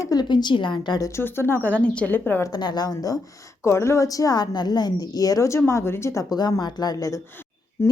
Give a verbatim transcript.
పిలిపించి ఇలా అంటాడు, చూస్తున్నావు కదా నీ చెల్లి ప్రవర్తన ఎలా ఉందో. కోడలు వచ్చి ఆరు నెలలు అయింది, ఏ రోజు మా గురించి తప్పుగా మాట్లాడలేదు.